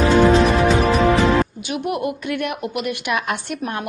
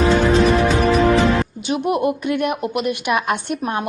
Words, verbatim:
যুব ও ক্রীড়া উপদেষ্টা আসিফ মাহমুদ